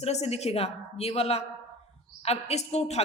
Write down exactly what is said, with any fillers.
इस तरह से दिखेगा ये वाला। अब इसको उठा